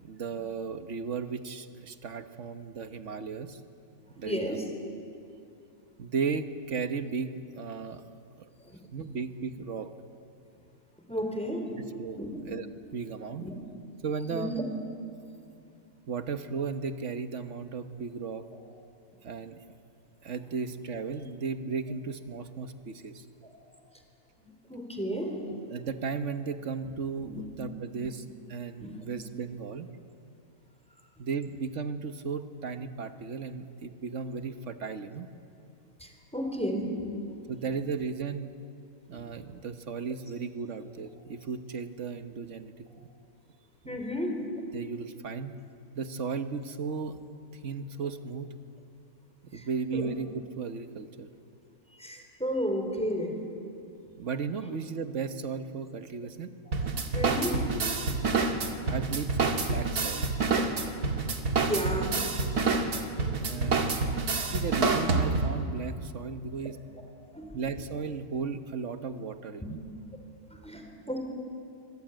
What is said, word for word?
The river which start from the Himalayas, the river, Yes. they carry big, uh, no, big big rock. They Okay. flow a big amount. So when the Mm-hmm. water flow and they carry the amount of big rock, and as they travel, they break into small small pieces. Okay. At the time when they come to Uttar Pradesh and West Bengal, they become into so tiny particle and it become very fertile, you know. Okay. So that is the reason uh, the soil is very good out there. If you check the endogenetic, there you will find the soil be so thin, so smooth. It will be very good for agriculture. Oh, okay. But you know which is the best soil for cultivation? I believe so. Black soil. Yeah. And see the reason I found black soil because black soil hold a lot of water. You know, Oh,